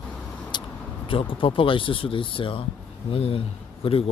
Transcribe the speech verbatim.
조금 버퍼가 있을 수도 있어요. 그리고